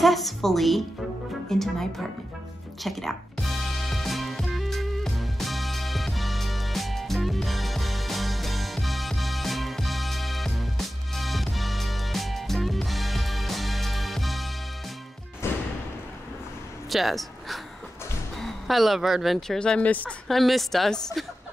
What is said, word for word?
successfully into my apartment. Check it out. Jazz, I love our adventures. I missed, I missed us.